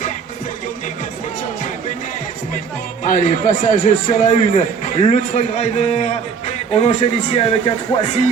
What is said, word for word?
Allez, passage sur la une, le truck driver. On enchaîne ici avec un trois six.